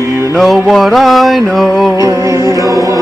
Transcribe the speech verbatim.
You know what I know.